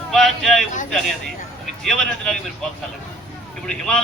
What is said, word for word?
ఉపాధ్యాయ వృత్తి అనేది మీ జీవనదిలాగా మీరు పోల్చాలి. ఇప్పుడు హిమాలయ